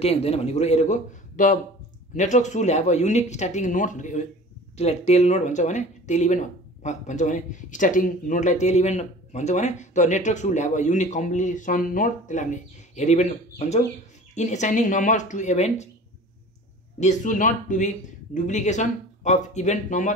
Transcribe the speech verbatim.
केही हुँदैन भन्ने कुरो हेरेको द नेटवर्क सुल have a unique starting node त्यसलाई टेल नोड भन्छ भने टेल इभेन्ट भन्छ भने स्टार्टिङ नोडलाई टेल इभेन्ट भन्छ भने द नेटवर्क सुल have a unique completion node त्यसलाई हामीले हेड इभेन्ट भन्छौँ इन एसाइनिङ नम्बर्स टु इभेन्ट दिस सुल not to be duplication of event number